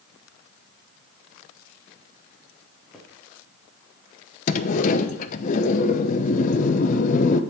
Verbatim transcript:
(no speech)